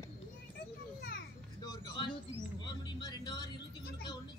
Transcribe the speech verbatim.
இருபத்தி மூணு ஓவர் முடியுமா? ரெண்டு ஓவர் இருபத்தி மூணுக்கு ஒன்று